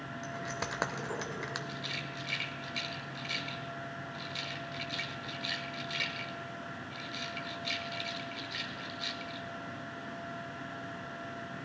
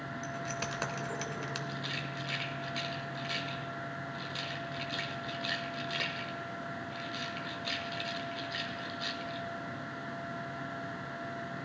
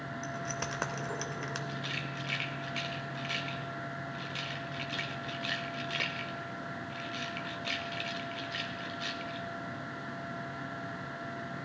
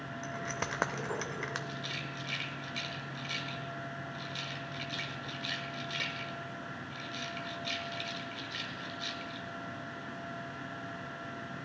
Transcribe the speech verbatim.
(no speech)